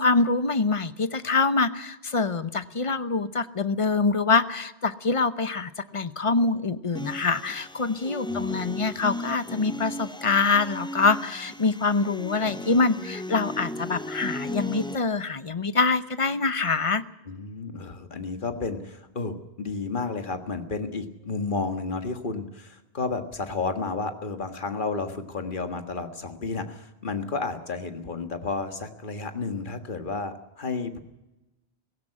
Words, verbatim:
ความรู้ใหม่ๆที่จะเข้ามาเสริมจากที่เรารู้จากเดิมๆหรือว่าจากที่เราไปหาจากแหล่งข้อมูลอื่นๆน่ะค่ะคนที่อยู่ตรงนั้นเนี่ยเขาก็อาจจะมีประสบการณ์แล้วก็มีความรู้อะไรที่มันเราอาจจะแบบหายังไม่เจอหายังไม่ได้ก็ได้นะคะ อืมเอออันนี้ก็เป็นเออดีมากเลยครับเหมือนเป็นอีกมุมมองหนึ่งเนาะที่คุณก็แบบสะท้อนมาว่าเออบางครั้งเราเราฝึกคนเดียวมาตลอดสองปีน่ะมันก็อาจจะเห็นผลแต่พอสักระยะหนึ่งถ้าเกิดว่าให้